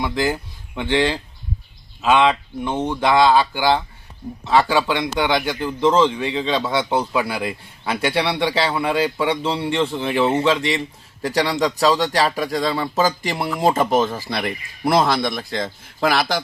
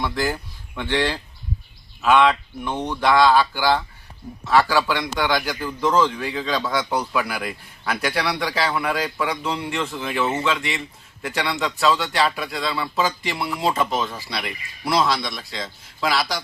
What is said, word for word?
मध्ये म्हणजे आठ नऊ दहा अकरा अकरापर्यंत राज्यात दररोज वेगवेगळ्या भागात पाऊस पडणार आहे आणि त्याच्यानंतर काय होणार आहे, परत दोन दिवस उघड देईल, त्याच्यानंतर चौदा ते अठराच्या दरम्यान परत ते मग मोठा पाऊस असणार आहे म्हणून हा अंदाज लक्षात. पण आता